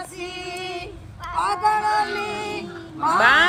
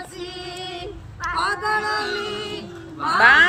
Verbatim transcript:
આગળની